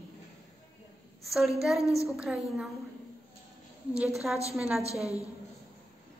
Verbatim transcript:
Solidarni z Ukrainą. Nie traćmy nadziei.